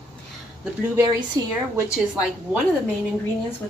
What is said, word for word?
The blueberries here, which is like one of the main ingredients with